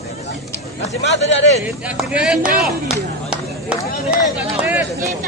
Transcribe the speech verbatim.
Kasih materi, Adit.